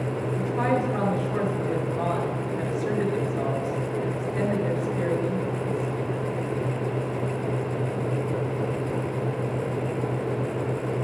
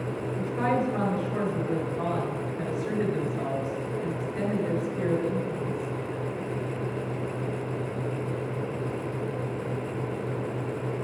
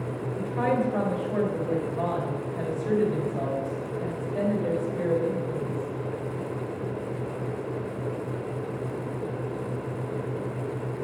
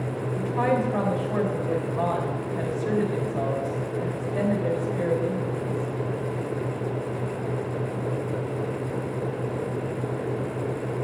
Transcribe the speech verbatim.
Tribes on the shores of Lake Van had asserted themselves and extended their sphere of influence.